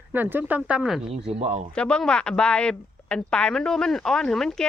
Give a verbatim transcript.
นั่นจุ่มตำๆนั่นจะเบิ่งบ่ใบอันปลายมันดูมันอ่อนหรือมันแก่